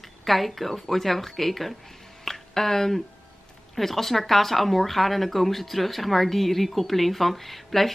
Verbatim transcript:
kijken. Of ooit hebben gekeken. Um, weet je, als ze naar Casa Amor gaan en dan komen ze terug. Zeg maar die recoppeling van blijf